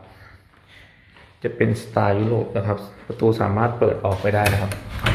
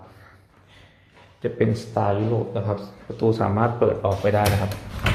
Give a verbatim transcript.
จะเป็นสไตล์ยุโรปนะครับประตูสามารถเปิดออกไปได้นะครับ